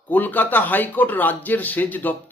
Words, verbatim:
Kolkata high court রাজ্যের সেচ দপ্তর